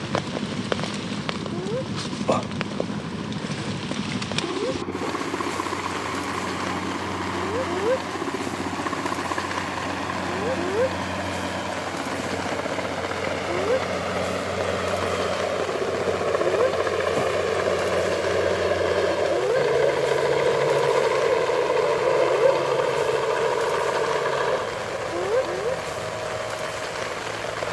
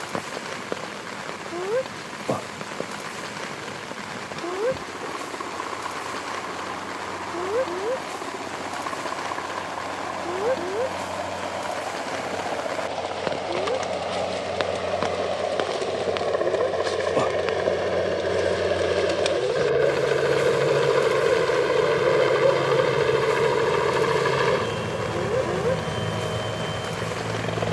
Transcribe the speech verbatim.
(no speech)